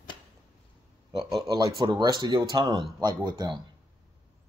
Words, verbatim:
uh, uh, like for the rest of your term, like with them.